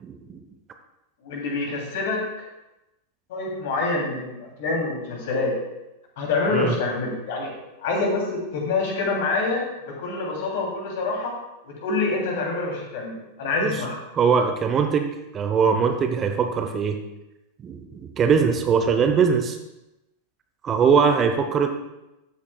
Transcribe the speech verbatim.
واللي بيكسبك تايب معين من الافلام والمسلسلات، هتعمله ولا مش امم هتعمله؟ يعني عايزك بس تتناقش كده معايا بكل بساطه وبكل صراحه، وتقول لي انت هتعمله ولا مش هتعمله. انا عايز بص، اسمعها. هو كمنتج هو منتج هيفكر في ايه؟ كبزنس، هو شغال بزنس، فهو هيفكر